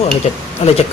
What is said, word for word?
อะไรจะอะไรจะ